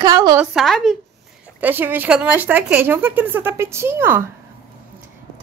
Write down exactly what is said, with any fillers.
calor, sabe? Tá chuviscando, mas tá quente. Vamos ficar aqui no seu tapetinho, ó.